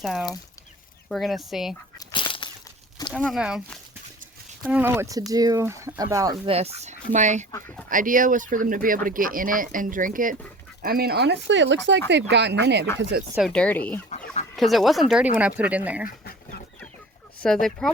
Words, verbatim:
So we're gonna see. I don't know. I don't know what to do about this. My idea was for them to be able to get in it and drink it. I mean, honestly, it looks like they've gotten in it because it's so dirty. Because it wasn't dirty when I put it in there. So they probably